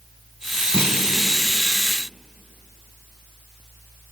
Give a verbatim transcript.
(no speech)